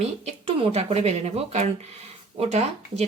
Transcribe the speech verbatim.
আমি একটু মোটা করে বেলে নেব, কারণ ওটা যে